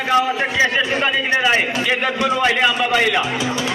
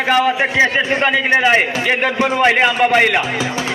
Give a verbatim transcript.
गावाचं टेस्ट सुद्धा निघलेलं आहे, ते दत्तबोल वाहिले अंबाबाईला.